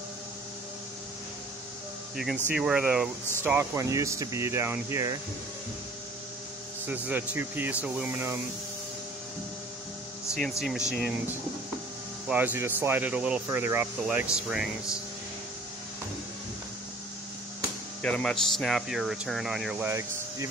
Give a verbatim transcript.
You can see where the stock one used to be down here. So this is a two-piece aluminum C N C machined. Allows you to slide it a little further up the leg springs. Get a much snappier return on your legs. Even